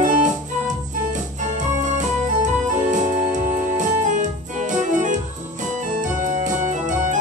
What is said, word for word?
(no speech)